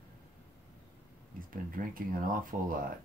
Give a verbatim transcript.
He's been drinking an awful lot.